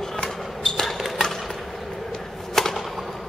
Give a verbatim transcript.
(no speech)